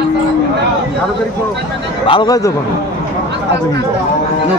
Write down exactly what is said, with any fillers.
ভালো করে তো